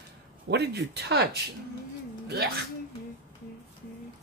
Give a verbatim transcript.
What did you touch? Ugh.